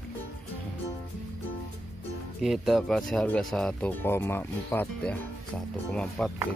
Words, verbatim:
Kita kasih harga satu koma empat ya, satu koma empat.